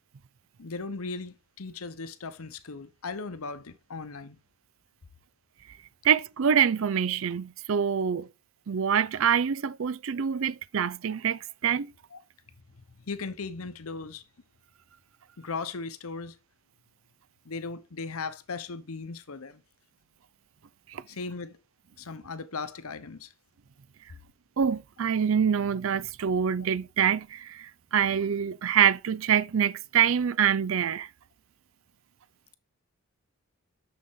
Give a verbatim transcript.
They don't really teach us this stuff in school. I learned about it online. That's good information. So, what are you supposed to do with plastic bags then? You can take them to those grocery stores. They don't they have special bins for them. Same with some other plastic items. Oh, I didn't know the store did that. I'll have to check next time I'm there.